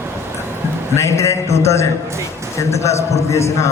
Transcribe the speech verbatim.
ninety nine two thousand tenth class పూర్తి చేసిన